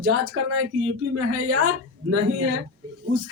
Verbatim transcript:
जांच करना है कि यूपी में है या नहीं है। उस